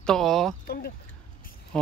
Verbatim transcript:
to. Oh.